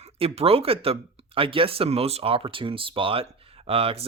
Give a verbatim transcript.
It broke at the I guess, the most opportune spot, uh, 'cause